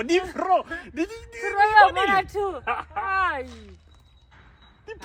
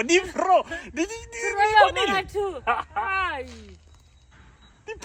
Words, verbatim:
Di bro, di di di. Suraya mana tu? Hai.